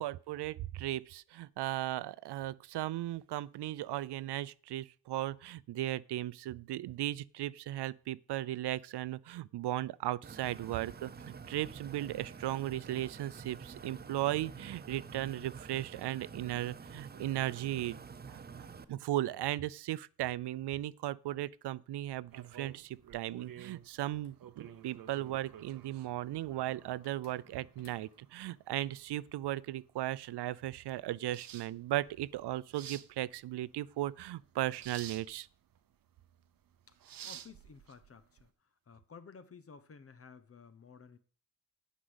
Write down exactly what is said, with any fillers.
corporate trips. Uh, uh, some companies organize trips for their teams. Th- these trips help people relax and bond outside work. Trips build strong relationships. Employee return refreshed and inner energy full. And shift timing, many corporate company have different about shift timing. recording, Some opening, people closing work in the process. morning while other work at night, and shift work requires lifestyle adjustment, but it also gives flexibility for personal needs. Office infrastructure. Uh, corporate office often have uh, modern